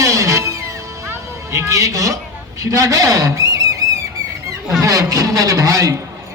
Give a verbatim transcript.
এ কে গো? খিদা গো? ও খিদা রে ভাই।